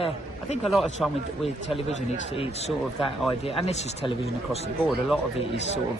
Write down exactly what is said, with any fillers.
Uh, I think a lot of time with, with television, it's, it's sort of that idea, and this is television across the board, a lot of it is sort of